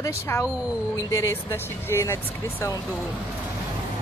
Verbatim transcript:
Vou deixar o endereço da X G na descrição do,